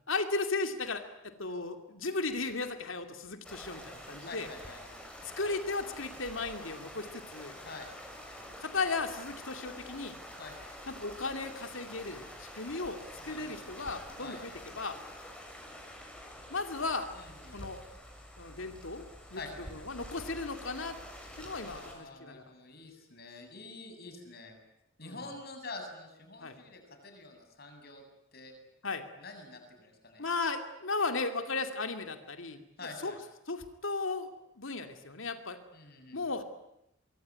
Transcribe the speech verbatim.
空いてる精神だから、えっと、ジブリでいう宮崎駿と鈴木敏夫みたいな感じで、はいはい、作り手は作り手マインデーを残しつつ、はい、片や鈴木敏夫的に、はい、なんかお金稼げる仕組みを作れる人がどんどん増えていけば、はい、まずはこの伝統の部分は残せるのかなっていうのは今話聞きながら、はい、いいですね、いい、いいですね。日本のじゃあその資本主義で勝てるような産業って何になってくるんですかね。はい、まあ今はね分かりやすくアニメだったり、はい、ソ, ソフト分野ですよね。やっぱ、うん、も